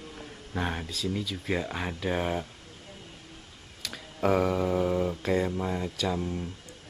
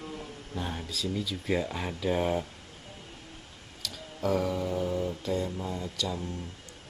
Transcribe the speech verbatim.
Nah, di sini juga ada uh, kayak macam